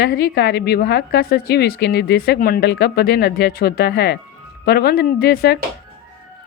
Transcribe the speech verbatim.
शहरी कार्य विभाग का सचिव इसके निदेशक मंडल का पदेन अध्यक्ष होता है। प्रबंध निदेशक